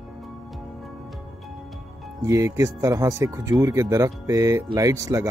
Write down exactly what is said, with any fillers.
ये किस तरह से खजूर के दरख्त पे लाइट्स लगा